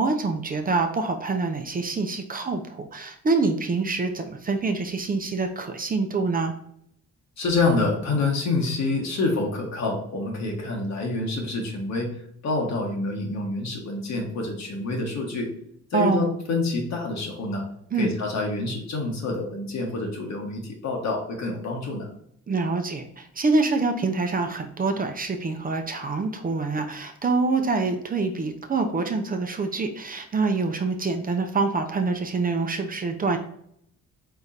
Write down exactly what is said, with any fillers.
我总觉得不好判断哪些信息靠谱。那你平时怎么分辨这些信息的可信度呢？是这样的，判断信息是否可靠，我们可以看来源是不是权威，报道有没有引用原始文件或者权威的数据。在遇到哦，分歧大的时候呢，可以嗯，查查原始政策的文件或者主流媒体报道，会更有帮助呢。了解。现在社交平台上很多短视频和长图文啊，都在对比各国政策的数据。那有什么简单的方法判断这些内容是不是断